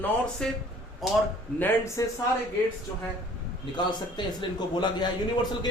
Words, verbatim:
Nor से और NAND से सारे गेट्स जो है निकाल सकते हैं, इसलिए इनको बोला गया है यूनिवर्सल गेट।